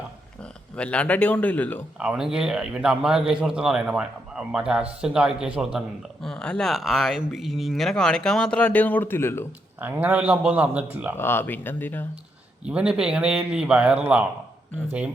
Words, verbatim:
വല്ലാണ്ട് അടി കൊണ്ടില്ലല്ലോ. അവനും ഇവന്റെ അമ്മ കേസ് കൊടുത്തെന്ന് മറ്റേ അറസ്റ്റും കാര്യം കേസ് കൊടുത്തിട്ടുണ്ട്. അല്ല ഇങ്ങനെ കാണിക്കാൻ മാത്രം അടിയൊന്നും കൊടുത്തില്ലല്ലോ. അങ്ങനെ വലിയ സംഭവം നടന്നിട്ടില്ല. ആ പിന്നെന്തിനാ ഇവനിപ്പോ എങ്ങനെയാലും ഈ വൈറലാവണം, ഫെയിം